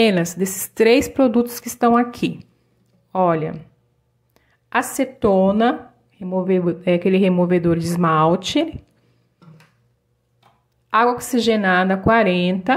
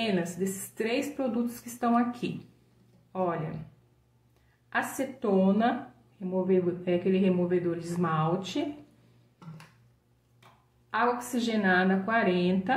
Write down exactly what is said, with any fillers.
Meninas, desses três produtos que estão aqui, olha, acetona, remover, é aquele removedor de esmalte, água oxigenada quarenta,